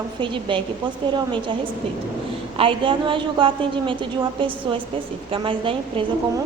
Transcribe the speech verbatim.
o feedback posteriormente a respeito. A ideia não é julgar o atendimento de uma pessoa específica, mas da empresa como um